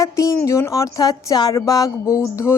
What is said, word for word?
তিনজন অর্থাৎ চারবাগ বৌদ্ধ